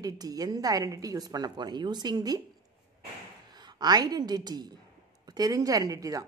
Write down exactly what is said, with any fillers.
identity எந்த identity use பண்ண போறேன் using the identity தெரிஞ்ச ஐடென்டிட்டி தான்